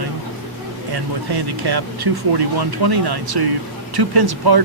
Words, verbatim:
and with handicap two forty-one twenty-nine. So you're two pins apart.